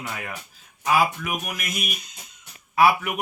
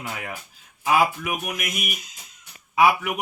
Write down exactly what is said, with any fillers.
सुनाया। आप लोगों ने ही आप लोगों